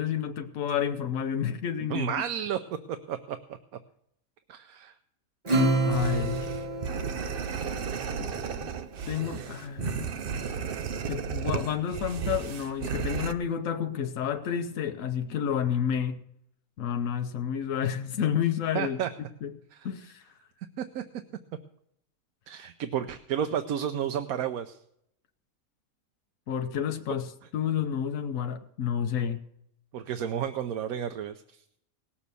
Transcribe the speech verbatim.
Si no te puedo dar información de qué significa. ¡Malo! Ay. Tengo. Ay, bandas fantasmas. No, es que tengo un amigo taco que estaba triste, así que lo animé. No, no, está muy suave, está muy suave. ¿Que por qué los pastusos no usan paraguas? ¿Por qué los pastusos no usan guara? No sé. Porque se mojan cuando lo abren al revés.